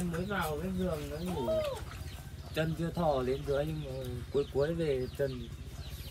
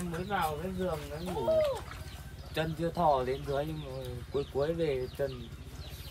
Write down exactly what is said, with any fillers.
Mới vào cái giường nó ngủ, chân chưa thò đến dưới nhưng mà cuối cuối về chân